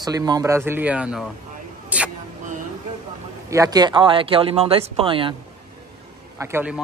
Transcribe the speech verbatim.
Limão brasiliano. E aqui, ó, aqui é o limão da Espanha. Aqui é o limão